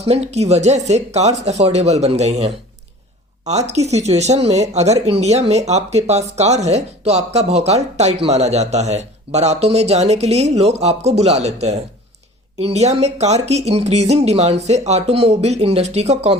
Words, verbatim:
की वजह से कार्स अफोर्डेबल बन गई हैं। आज की सिचुएशन में अगर इंडिया में आपके पास कार है तो आपका भौकाल टाइट माना जाता है। बारातों में जाने के लिए लोग आपको बुला लेते हैं। इंडिया में कार की इंक्रीजिंग डिमांड से ऑटोमोबाइल इंडस्ट्री को